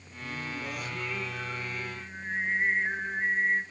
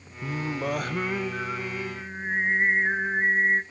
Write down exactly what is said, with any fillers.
(no speech)